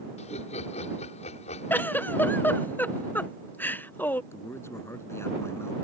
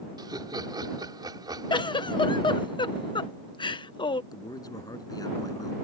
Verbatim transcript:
Oh. The words were hardly out of my mouth